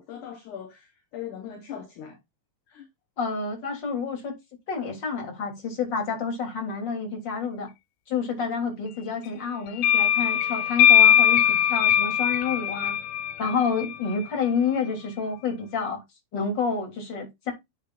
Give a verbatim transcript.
不知道到时候大家能不能跳得起来？呃，到时候如果说气氛围上来的话，其实大家都是还蛮乐意去加入的。就是大家会彼此邀请啊，我们一起来看跳 Tango 啊，或者一起跳什么双人舞啊。然后愉快的音乐就是说会比较能够就是